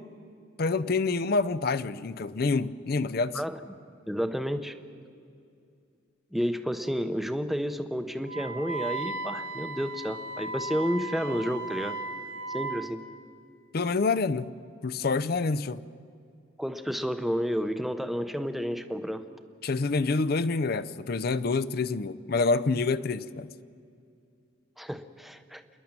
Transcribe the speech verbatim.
parece que não tem nenhuma vontade, velho, em campo. Nenhuma, nenhuma, tá ligado? Exato, exatamente. E aí, tipo assim, junta isso com o time que é ruim, aí, pá, meu Deus do céu. Aí vai ser um inferno o jogo, tá ligado? Sempre assim. Pelo menos na arena, né? Por sorte na arena esse jogo. Quantas pessoas que vão ir? Eu vi que não, tá, não tinha muita gente comprando. Tinha sido vendido dois mil ingressos. A previsão é doze, treze mil. Mas agora comigo é treze, tá ligado?